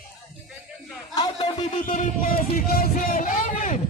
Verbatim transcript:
Atau diputar pasti kasih alamin.